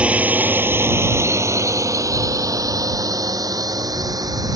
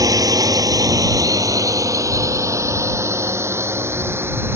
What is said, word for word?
(no speech)